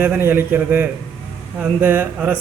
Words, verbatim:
வேதனை அளிக்கிறது. அந்த அரசு